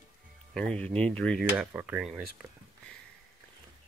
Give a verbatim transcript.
I need to redo that fucker anyways, but